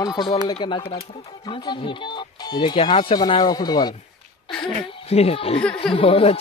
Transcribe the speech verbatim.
कौन फुटबॉल लेके नाच रहा था? ये देखिए हाथ से बनाया हुआ फुटबॉल बहुत अच्छा।